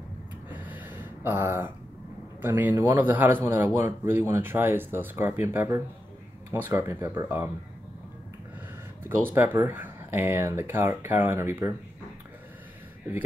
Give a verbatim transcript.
Uh, I mean, one of the hottest one that I want really want to try is the scorpion pepper. Well, scorpion pepper. Um, the ghost pepper and the Car Carolina Reaper.